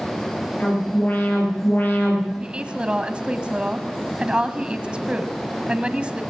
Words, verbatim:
He eats little and sleeps little, and all he eats is fruit. And when he sleeps